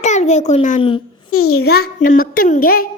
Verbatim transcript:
ಮಾತಾಡಬೇಕು ನಾನು. ಈಗ ನಮ್ಮ ಅಕ್ಕನಿಗೆ